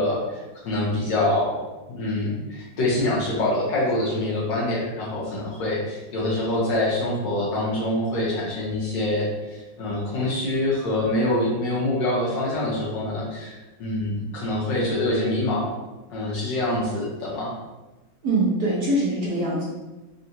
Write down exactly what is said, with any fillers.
可能比较嗯，对信仰是保留态度的这么一个观点，然后可能会有的时候在生活当中会产生一些，呃，空虚和没有没有目标和方向的时候呢，嗯，可能会觉得有些迷茫，嗯，是这样子的吗？嗯，对，确实是这个样子。